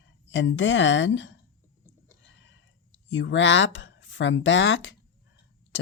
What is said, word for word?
And then you wrap from back